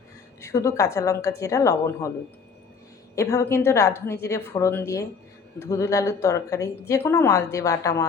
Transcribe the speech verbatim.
শুধু কাঁচা লঙ্কা চিরা, লবণ, হলুদ। এভাবে কিন্তু রাঁধুনি জিরে ফোড়ন দিয়ে ধুদুল আলুর তরকারি, যে কোনো মাছ দিয়ে, বাটা মাছ